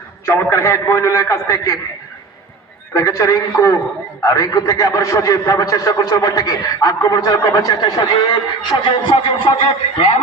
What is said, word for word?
চমৎকার হেড মইনুলের কাছ থেকে দেখেছে রিঙ্কু, আর রিঙ্কু থেকে আবার সজীব ধাবার চেষ্টা করছে বলটাকে আক্রমণ চালানোর চেষ্টা সজীব সজীব সজীব সজীব